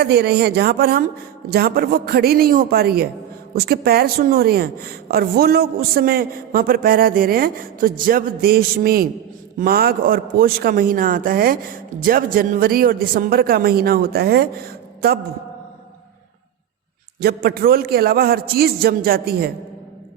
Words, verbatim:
दे रहे हैं जहाँ पर हम जहाँ पर वो खड़ी नहीं हो पा रही है, उसके पैर सुन्न हो रहे हैं और वो लोग उस समय वहाँ पर पहरा दे रहे हैं। तो जब देश में माघ और पोष का महीना आता है, जब जनवरी और दिसंबर का महीना होता है, तब जब पेट्रोल के अलावा हर चीज़ जम जाती है,